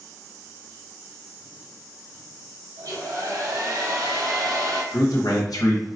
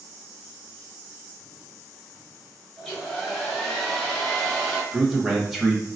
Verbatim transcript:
Through the red three